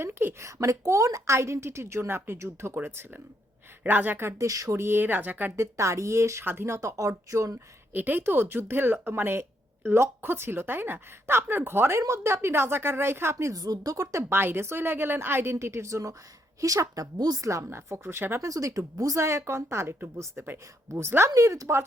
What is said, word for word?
কি মানে কোন আইডেন্টিটির জন্য আপনি যুদ্ধ করেছিলেন? রাজাকারদের সরিয়ে, রাজাকারদের তাড়িয়ে স্বাধীনতা অর্জন, এটাই তো যুদ্ধের মানে লক্ষ্য ছিল, তাই না? তা আপনার ঘরের মধ্যে আপনি রাজাকার রাইখা আপনি যুদ্ধ করতে বাইরে চলে গেলেন আইডেন্টিটির জন্য। হিসাবটা বুঝলাম না ফখরুল সাহেব, আপনি যদি একটু বুঝায় কন তাহলে একটু বুঝতে পারি। বুঝলাম